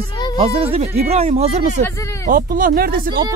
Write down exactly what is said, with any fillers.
Hazırız değil mi? İbrahim hazır mısın? Hazırız. Abdullah neredesin? Hazırız.